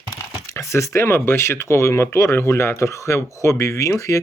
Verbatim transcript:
Система, безщитковий мотор, регулятор Hobby Wing,